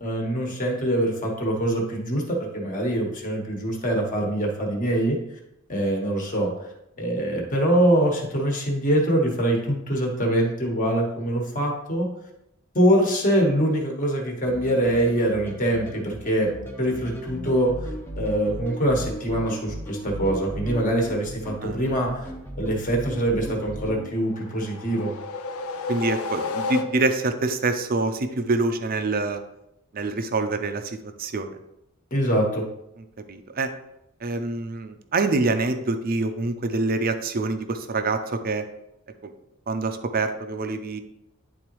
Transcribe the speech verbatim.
Uhm, non sento di aver fatto la cosa più giusta, perché magari l'opzione più giusta era farmi gli affari miei, ehm, non lo so. Ehm, però se tornassi indietro rifarei tutto esattamente uguale a come l'ho fatto. Forse l'unica cosa che cambierei erano i tempi, perché ci ho riflettuto, uhm, comunque una settimana su su questa cosa, quindi magari se avessi fatto prima l'effetto sarebbe stato ancora più più positivo. Quindi ecco, di diresti a te stesso sii più veloce nel nel risolvere la situazione. Esatto. Mh, capito. Eh, ehm, hai degli aneddoti o comunque delle reazioni di questo ragazzo che, ecco, quando ha scoperto che volevi